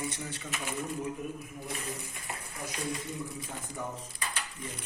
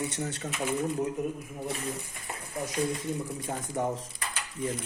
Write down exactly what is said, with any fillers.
İçinden çıkan kabloların boyutları uzun olabiliyor. Hatta şöyle sileyim bakın bir tanesi daha olsun diyelim.